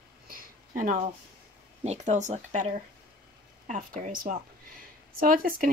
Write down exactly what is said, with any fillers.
And I'll make those look better after as well. So I'm just going